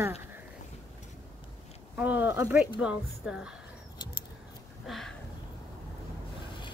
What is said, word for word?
or a brick bolster.